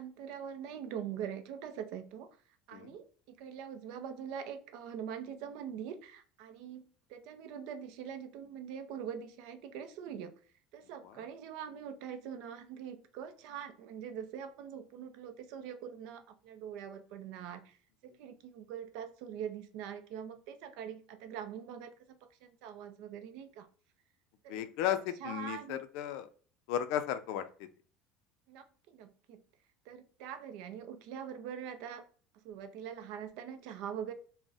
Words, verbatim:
अंतरावरनं एक डोंगर आहे, छोटासाच आहे तो हं. आणि इकडल्या उजव्या बाजूला एक अ, हनुमानजीचं मंदिर आणि त्याच्या विरुद्ध दिशेला जिथून म्हणजे पूर्व दिशा आहे तिकडे सूर्य. तर वाह! सकाळी जेव्हा आम्ही उठायचो ना, ते इतकं छान म्हणजे जसे आपण झोपून उठलो ते सूर्य पूर्ण आपल्या डोळ्यावर पडणार, असे खिडकी उघडताच सूर्य दिसणार किंवा मग ते सकाळी आता ग्रामीण भागात कसा पक्ष्यांचा आवाज वगैरे नाही का, तर इतकं वेगळाच एक छान निसर्ग स्वर्गासारखं वाटते ते. नक्की, नक्कीच. तर त्या घरी आणि उठल्याबरोबर आता सुरुवातीला लहान असताना चहा वगैरे